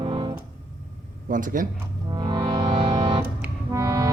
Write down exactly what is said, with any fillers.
Once again.